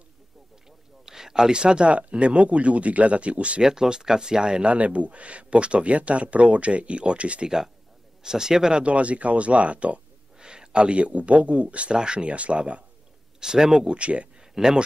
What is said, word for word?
Ali sada ne mogu ljudi gledati u svjetlost kad sjaje na nebu, pošto vjetar prođe i očisti ga. Sa sjevera dolazi kao zlato, ali je u Bogu strašnija slava. Svemoguć je, ne može